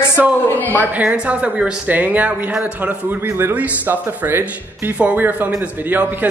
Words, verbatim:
So my parents' house that we were staying at, we had a ton of food. We literally stuffed the fridge before we were filming this video because